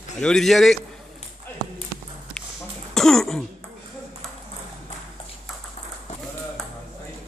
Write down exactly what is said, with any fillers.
Allez Olivier, allez.